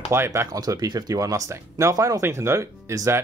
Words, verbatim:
apply it back onto the P fifty-one Mustang. Now, a final thing to note is that